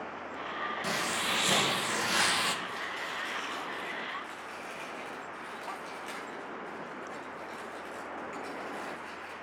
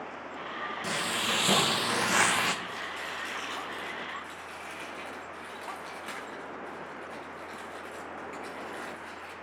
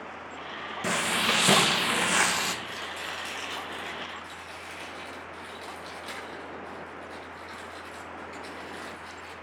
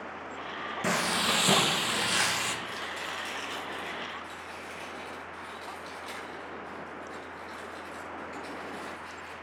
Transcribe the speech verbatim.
(no speech)